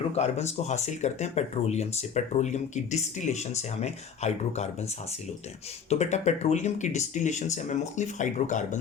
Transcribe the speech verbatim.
Hydrocarbons को हासिल करते हैं पेट्रोलियम से, पेट्रोलियम की डिस्टिलेशन से हमें हाइड्रोकार्बन्स हासिल होते हैं। तो बेटा पेट्रोलियम की डिस्टिलेशन से हमें मुख्तलिफ हाइड्रोकार्बन